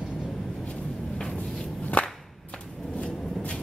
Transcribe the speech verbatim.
(no speech)